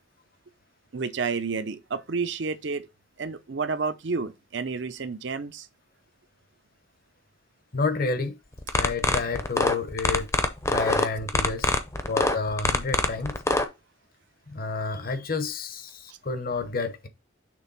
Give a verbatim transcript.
which I really appreciated. And what about you? Any recent gems? Not really. I tried to read Pride and Prejudice for the hundredth time. Uh, I just could not get in.